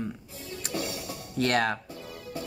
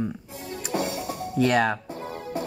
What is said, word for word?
Yeah.